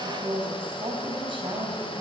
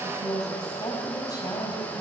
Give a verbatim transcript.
So it's definitely challenging.